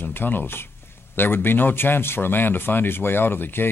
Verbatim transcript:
and tunnels. There would be no chance for a man to find his way out of the cave.